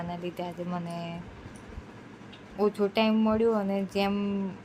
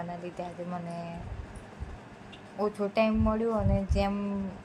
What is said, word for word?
આના લીધે આજે મને ઓછો ટાઈમ મળ્યો અને જેમ